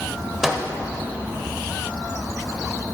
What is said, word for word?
(no speech)